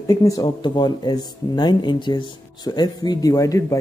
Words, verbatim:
thickness of the wall is nine inches. So if we divide it by